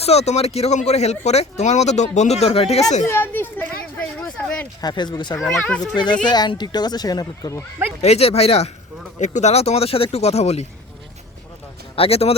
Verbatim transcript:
তোমার কিরকম করে হেল্প করে তোমার মতো বন্ধুর দরকার, ঠিক আছে? হ্যাঁ ফেসবুকে ছাড়বো, আমার ফেসবুক পেজ আছে অ্যান্ড টিকটক আছে, সেখানে আপলোড করবো। এই যে ভাইরা একটু দাঁড়াও, তোমাদের সাথে একটু কথা বলি। আগে তোমাদের